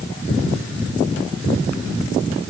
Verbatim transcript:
(no speech)